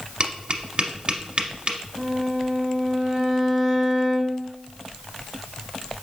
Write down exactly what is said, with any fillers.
(no speech)